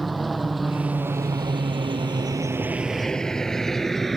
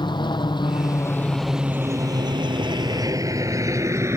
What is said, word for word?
(no speech)